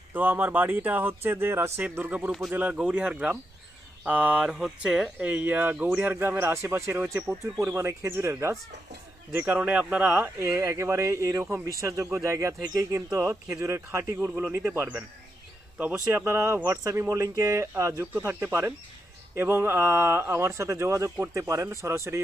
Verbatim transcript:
তো আমার বাড়িটা হচ্ছে যে রাজশাহীর দুর্গাপুর উপজেলার গৌরীহার গ্রাম। আর হচ্ছে এই গৌরীহার গ্রামের আশেপাশে রয়েছে প্রচুর পরিমাণে খেজুরের গাছ, যে কারণে আপনারা একেবারে এরকম বিশ্বাসযোগ্য জায়গা থেকেই কিন্তু খেজুরের খাঁটি গুড়গুলো নিতে পারবেন। তো অবশ্যই আপনারা হোয়াটসঅ্যাপ ইমো লিঙ্কে যুক্ত থাকতে পারেন এবং আমার সাথে যোগাযোগ করতে পারেন সরাসরি